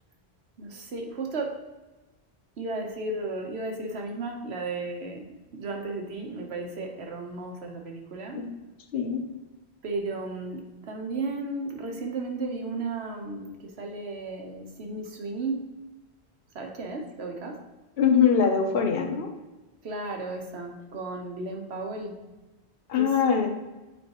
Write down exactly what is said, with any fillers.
Sí, justo iba a decir, iba a decir esa misma, la de Yo antes de ti, me parece hermosa esa película. Sí. Pero um, también recientemente vi una um, que sale Sydney Sweeney. ¿Sabes quién es? ¿La ubicás? Ujú, la de Euforia, ¿no? Claro, esa, con Glenn Powell, que es, Ah,